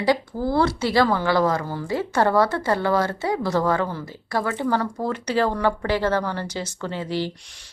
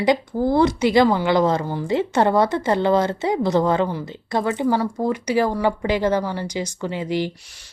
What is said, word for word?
అంటే పూర్తిగా మంగళవారం ఉంది, తర్వాత తెల్లవారితే బుధవారం ఉంది. కాబట్టి మనం పూర్తిగా ఉన్నప్పుడే కదా మనం చేసుకునేది.